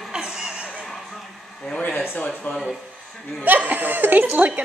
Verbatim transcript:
Man, we're gonna have so much fun with you and your friends. He's looking.